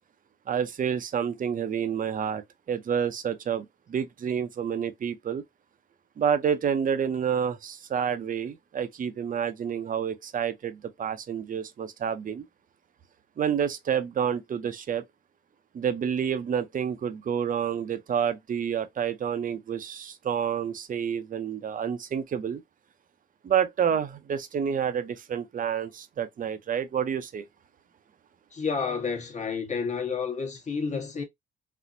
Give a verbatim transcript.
I feel something heavy in my heart. It was such a big dream for many people, but it ended in a sad way. I keep imagining how excited the passengers must have been when they stepped onto the ship. They believed nothing could go wrong. They thought the uh, Titanic was strong, safe, and uh, unsinkable. But uh, Destiny had a different plans that night, right? What do you say? Yeah, that's right. And I always feel the same.